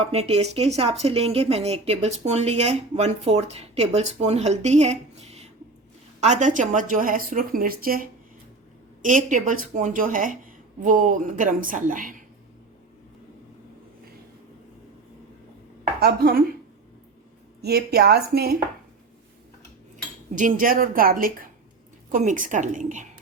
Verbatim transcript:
अपने टेस्ट के हिसाब से लेंगे। मैंने एक टेबलस्पून लिया है। वन फोर्थ टेबलस्पून हल्दी है, आधा चम्मच जो है सुरख मिर्च है, एक टेबलस्पून जो है वो गरम मसाला है। अब हम ये प्याज में जिंजर और गार्लिक को मिक्स कर लेंगे।